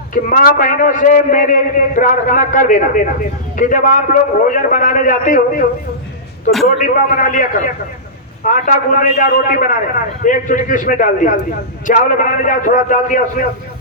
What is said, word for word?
कि माँ बहनों से मेरी प्रार्थना कर देना कि जब आप लोग भोजन बनाने जाती हो तो दो डिब्बा बना लिया करो। आटा गूंदने जाओ, रोटी बनाने एक चुटकी उसमें डाल दिया, चावल बनाने जाओ थोड़ा डाल दिया उसमें,